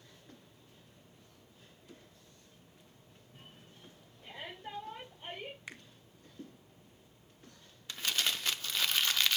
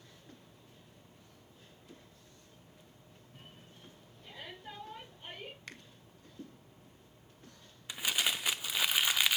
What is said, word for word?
(no speech)